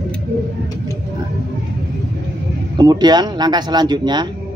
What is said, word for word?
Kemudian langkah selanjutnya